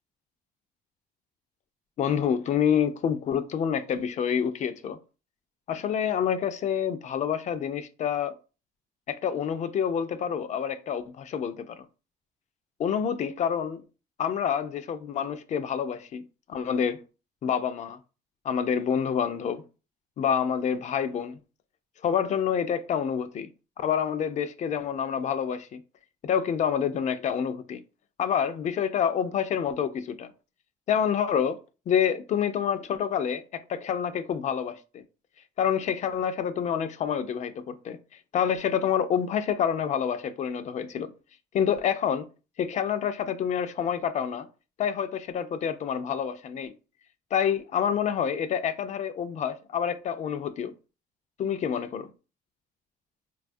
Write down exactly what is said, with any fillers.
বন্ধু, তুমি খুব গুরুত্বপূর্ণ একটা বিষয় উঠিয়েছো। আসলে আমার কাছে ভালোবাসা জিনিসটা একটা অনুভূতিও বলতে পারো, আবার একটা অভ্যাসও বলতে পারো। অনুভূতি কারণ আমরা যেসব মানুষকে ভালোবাসি, আমাদের বাবা মা, আমাদের বন্ধু বান্ধব বা আমাদের ভাই বোন, সবার জন্য এটা একটা অনুভূতি। আবার আমাদের দেশকে যেমন আমরা ভালোবাসি, এটাও কিন্তু আমাদের জন্য একটা অনুভূতি। আবার বিষয়টা অভ্যাসের মতো কিছুটা। যেমন ধরো যে তুমি তোমার ছোটকালে একটা খেলনাকে খুব ভালোবাসতে, কারণ সেই খেলনার সাথে তুমি অনেক সময় অতিবাহিত করতে। তাহলে সেটা তোমার অভ্যাসের কারণে ভালোবাসায় পরিণত হয়েছিল। কিন্তু এখন সেই খেলনাটার সাথে তুমি আর সময় কাটাও না, তাই হয়তো সেটার প্রতি আর তোমার ভালোবাসা নেই। তাই আমার মনে হয় এটা একাধারে অভ্যাস, আবার একটা অনুভূতিও। তুমি কি মনে করো?